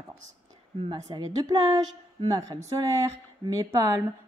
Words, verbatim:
vacances. Ma serviette de plage, ma crème solaire, mes palmes,